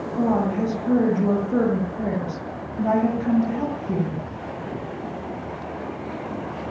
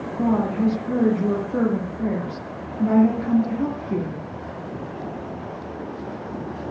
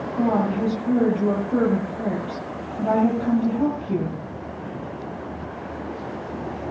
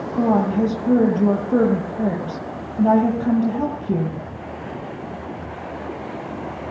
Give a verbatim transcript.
God has heard your fervent prayers, and I have come to help you.